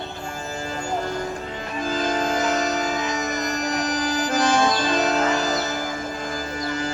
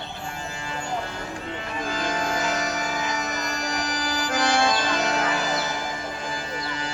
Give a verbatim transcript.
(no speech)